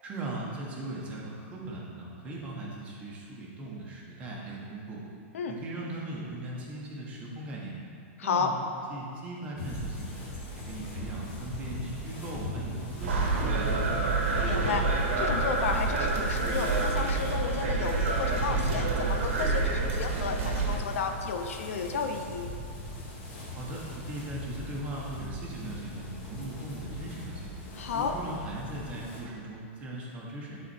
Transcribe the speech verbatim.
是啊，在结尾加个科普栏呢，可以帮孩子去梳理动物的时代还有分布，也可以嗯，让他们有更加清晰的时空概念。这样呢，好。既激发探索兴趣，也可以培养分辨虚构还有科学的能力。明白，这种做法儿还真是挺实用。那像是动物间的友谊或者冒险，怎么和科学知识结合，才能够做到既有趣又有教育意义？好的，你可以在角色对话或者细节描写中融入动物的真实个性，比如说好，让孩子在故事中自然学到知识，